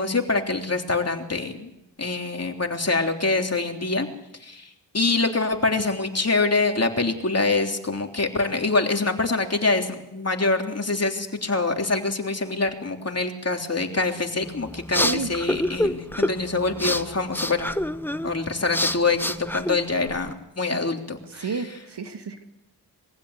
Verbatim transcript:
negocio para que el restaurante, eh, bueno, sea lo que es hoy en día. Y lo que me parece muy chévere de la película es como que, bueno, igual es una persona que ya es mayor, no sé si has escuchado, es algo así muy similar como con el caso de K F C, como que K F C eh, el dueño se volvió famoso, bueno, o el restaurante tuvo éxito cuando él ya era muy adulto. Sí, sí, sí, sí.